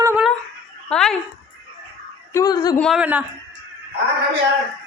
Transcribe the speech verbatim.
বলো বলো ভাই কি বলতেছো ঘুমাবে না?